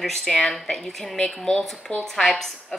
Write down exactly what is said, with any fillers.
understand that you can make multiple types of